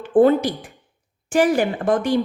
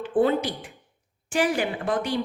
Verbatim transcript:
own teeth. Tell them about the